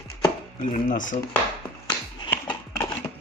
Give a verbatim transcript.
ürün nasıl